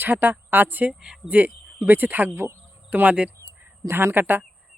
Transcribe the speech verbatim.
ইচ্ছাটা আছে যে বেঁচে থাকবো, তোমাদের ধান কাটা